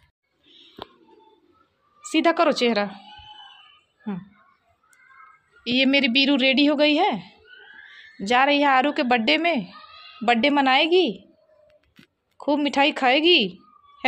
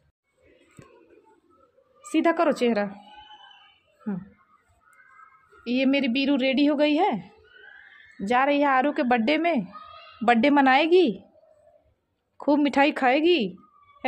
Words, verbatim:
सीधा करो चेहरा। हम्म ये मेरी बीरू रेडी हो गई है, जा रही है आरू के बर्थडे में। बर्थडे मनाएगी, खूब मिठाई खाएगी।